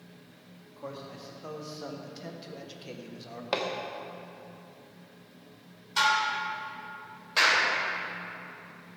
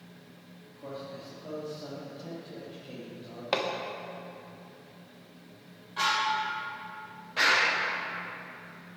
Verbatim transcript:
Of course, I suppose some attempt to educate you is art.